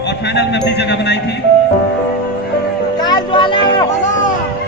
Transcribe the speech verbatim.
और फाइनल में अपनी जगह बनाई थी।